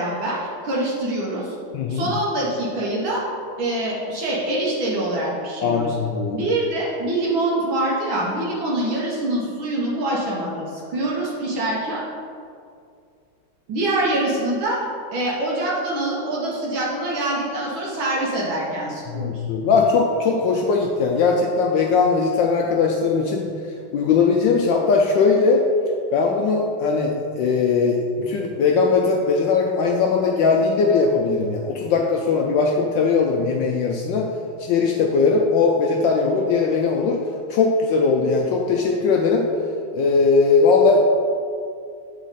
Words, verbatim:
beraber karıştırıyoruz. Hı hı. Son on dakikayı da e, şey erişteli olarak pişiriyoruz. Aa, bir de bir limon vardı ya, bir limonun yarısının suyunu bu aşamada sıkıyoruz pişerken. Diğer yarısını da e, ocaktan alıp oda sıcaklığına geldikten sonra servis ederken sıkıyoruz. Ben çok çok hoşuma gitti yani. Gerçekten vegan, vejetaryen arkadaşlarım için uygulayabileceğim şey. Hatta şöyle, ben bunu hani e, bütün vegan ve vejetaryen aynı zamanda geldiğinde bile yapabilirim yani. otuz dakika sonra bir başka bir tereyağı alırım yemeğin yarısını. İçine erişte koyarım. O vejetaryen olur, diğeri vegan olur. Çok güzel oldu yani. Çok teşekkür ederim. E, vallahi